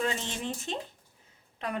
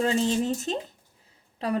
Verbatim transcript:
করে নিয়ে নিয়েছি। টমেটো